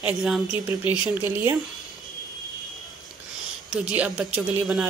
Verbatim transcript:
Exam की preparation के लिए। तो जी अब बच्चों के लिए बना